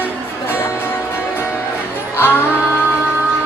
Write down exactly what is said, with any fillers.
아